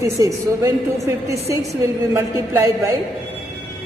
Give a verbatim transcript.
So when two hundred fifty-six will be multiplied by